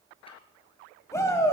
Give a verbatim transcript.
(no speech)